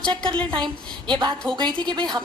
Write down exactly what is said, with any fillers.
Check कर लें time. ये बात हो गई थी कि भाई हम